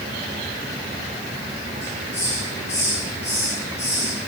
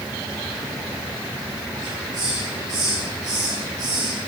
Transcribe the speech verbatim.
(no speech)